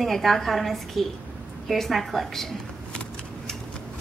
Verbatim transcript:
A dichotomous key. Here's my collection.